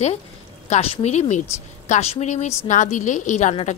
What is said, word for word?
কাশ্মীরি মির্চ। কাশ্মীরি মির্চ না দিলে এই রান্নাটা